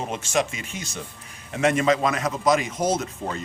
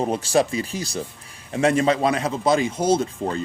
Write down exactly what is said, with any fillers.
will accept the adhesive. And then you might want to have a buddy hold it for you.